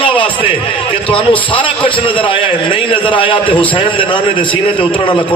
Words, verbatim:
वास्ते कि तुहानू सारा कुछ नजर आया है, नहीं नजर आया तो हुसैन दे नाने दे सीने ते उतरन वाला